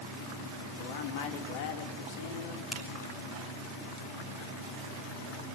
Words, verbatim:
So I'm mighty glad of this.